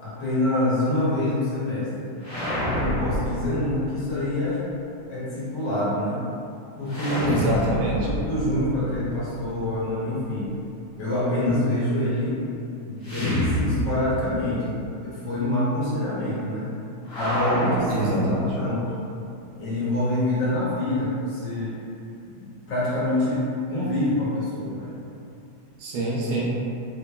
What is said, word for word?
apenas uma vez no semestre, eu não posso dizer nunca que isso aí é, é discipulado, né? Porque Exatamente. indo junto com aquele pastor Armando, enfim, eu apenas vejo ele, ele assim, esporadicamente. Foi um aconselhamento, né? Algo assim, Exatamente. então, ele envolve vida na vida. Você praticamente convive com a pessoa, né? Sim, sim.